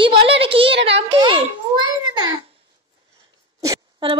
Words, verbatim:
কি বলে এটা কি এর নাম কি?